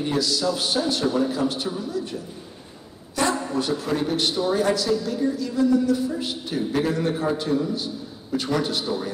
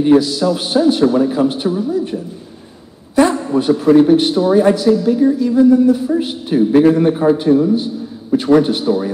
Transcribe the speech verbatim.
is self-censored when it comes to religion. That was a pretty big story. I'd say bigger even than the first two, bigger than the cartoons, which weren't a story